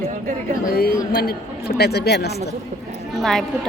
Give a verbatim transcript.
मन फुटायचं बियाणं असतं नाही फुट